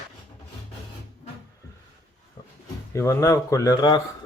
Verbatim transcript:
І вона в кольорах